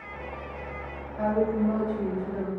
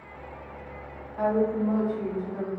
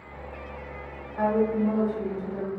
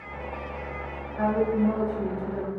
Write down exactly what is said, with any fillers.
I would promote you to the